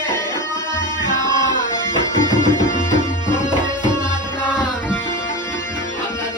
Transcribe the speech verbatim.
(no speech)